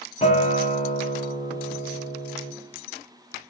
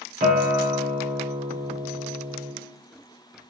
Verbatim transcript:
(no speech)